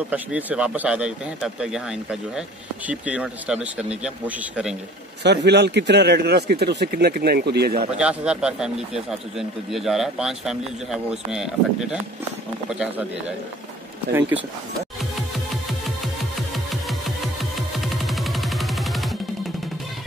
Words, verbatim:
तो कश्मीर से वापस आ जाते हैं तब तक यहाँ इनका जो है शीप के यूनिट एस्टेब्लिश करने की हम कोशिश करेंगे। सर फिलहाल कितना रेड क्रॉस की तरफ से कितना कितना इनको दिया जा रहा है? पचास हजार पर फैमिली के हिसाब से जो इनको दिया जा रहा है। पांच फैमिली जो है वो इसमें अफेक्टेड है, उनको पचास हजार दिया जाएगा। Thank you sir.